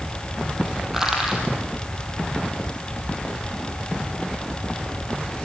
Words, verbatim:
(no speech)